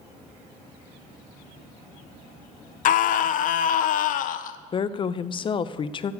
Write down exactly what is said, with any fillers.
Ah! Virgo himself returned.